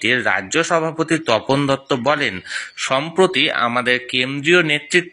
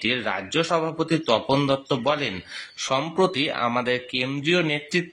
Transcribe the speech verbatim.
পার্টির রাজ্য সভাপতি তপন দত্ত বলেন, সম্প্রতি আমাদের কেন্দ্রীয় নেতৃত্ব